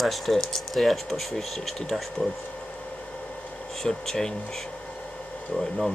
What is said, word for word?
pressed it, the Xbox three sixty dashboard should change the way it normally